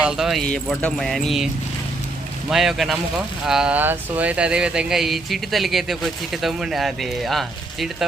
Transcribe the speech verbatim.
వాళ్ళతో ఈ బొడ్డమ్మ అని మా యొక్క నమ్మకం. సో అయితే అదేవిధంగా ఈ చిట్టి తల్లికి అయితే ఒక చిట్టి తమ్ముడు అది చిట్టి